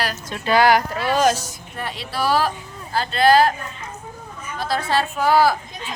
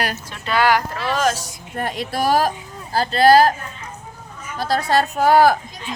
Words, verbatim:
Sudah, terus. Nah, itu ada motor servo.